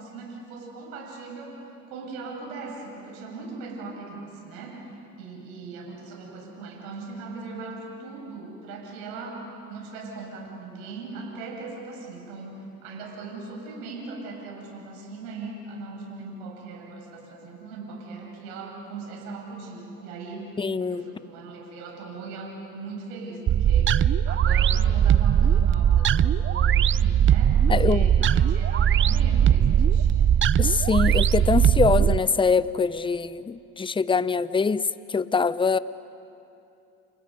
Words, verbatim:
que fosse compatível com o que ela pudesse, porque eu tinha muito medo que ela pegasse, né? E, e acontecesse alguma coisa com ela. Então a gente tentava preservar tudo para que ela não tivesse contato com ninguém até ter essa vacina. Então ainda foi um sofrimento até ter a última vacina, e na última vez qual que era, agora você está trazendo, não lembro qual que era, que ela, essa ela podia. E aí Sim. ela levei, ela tomou e ela ficou muito feliz, porque agora ela tem que mudar uma coisa nova, né? Eu... Sim, eu fiquei tão ansiosa nessa época de, de chegar a minha vez, que eu tava